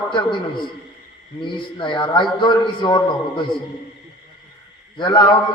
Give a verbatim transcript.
প্রত্যেক দিন হয়েছে মিস নাই আর আজ ধরে নিচে অন্য হয়েছে জেলা